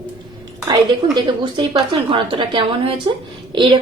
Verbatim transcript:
আর দেখুন, দেখে বুঝতেই পারছেন ঘনত্বটা কেমন হয়েছে। এই